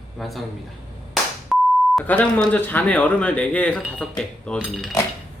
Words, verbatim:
완성입니다. 가장 먼저 잔에 얼음을 네 개에서 다섯 개 넣어줍니다.